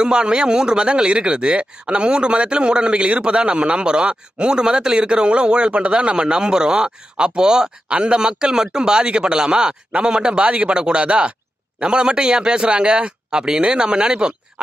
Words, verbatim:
பெரும்பான்மையா மூன்று மதங்கள் இருக்கிறது. அந்த மூன்று மதத்திலும் மூட நம்பிக்கைகள் இருப்பதா நம்ம நம்புறோம். மூன்று மதத்தில் இருக்கிறவங்களும் ஊழல் பண்றதா நம்ம நம்புறோம். அப்போ அந்த மக்கள் மட்டும் பாதிக்கப்படலாமா, நம்ம மட்டும் பாதிக்கப்படக்கூடாதா, நம்மளை மட்டும் ஏன் பேசுறாங்க அப்படின்னு நம்ம நினைப்போம்.